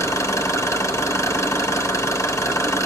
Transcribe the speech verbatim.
(no speech)